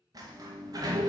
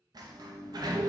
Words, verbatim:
(no speech)